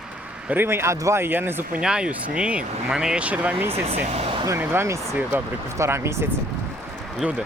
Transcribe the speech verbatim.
Рівень А два, і я не зупиняюсь, ні. У мене є ще два місяці. Ну, не два місяці, добре, півтора місяці. Люди,